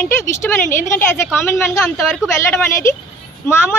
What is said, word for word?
అంటే ఇష్టమేనండి. ఎందుకంటే as a common man గా అంతవరకు వెళ్ళడం అనేది మామూలు